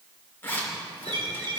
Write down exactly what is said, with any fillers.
(no speech)